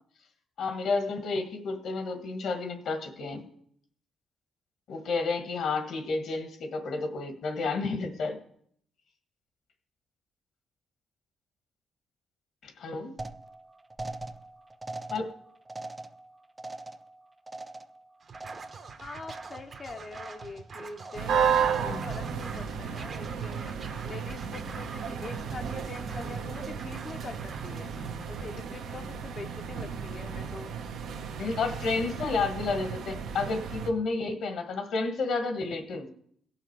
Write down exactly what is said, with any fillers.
हाँ, मेरे हस्बैंड तो एक ही कुर्ते में दो तीन शादी निपटा चुके हैं। वो कह रहे हैं कि हाँ ठीक है, जेंट्स के कपड़े तो कोई इतना ध्यान नहीं देता है। हेलो। हेलो। हाँ, आप सही कह रहे हो ये कि जेंट्स का कोई फर्क नहीं पड़ता है ना, लेकिन लेडीज को तो जैसे कि एक शादी अटेंड कर लिया तो वो रिपीट नहीं कर सकती है, तो रिपीट करो तो फिर बेइज्जती लगती है हमें तो। और फ्रेंड्स ना याद दिला देते थे, अगर कि तुमने यही पहना था ना, फ्रेंड से ज्यादा रिलेटिव।